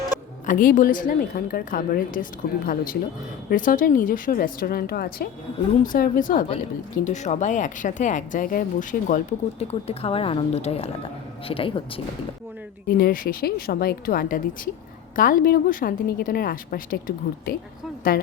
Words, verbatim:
আগেই বলেছিলাম এখানকার খাবারের টেস্ট খুবই ভালো ছিল। রিসর্টের নিজস্ব রেস্টুরেন্টও আছে, রুম সার্ভিসও অ্যাভেলেবেল, কিন্তু সবাই একসাথে এক জায়গায় বসে গল্প করতে করতে খাওয়ার আনন্দটাই আলাদা, সেটাই হচ্ছিল। দিনের শেষে সবাই একটু আড্ডা দিচ্ছি। কাল বেরোবো শান্তিনিকেতনের আশপাশটা একটু ঘুরতে, তার